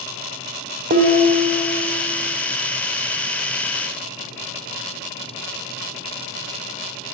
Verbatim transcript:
(no speech)